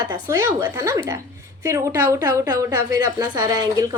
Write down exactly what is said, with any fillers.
था, सोया हुआ था ना बेटा। फिर उठा उठा उठा उठा फिर अपना सारा एंगल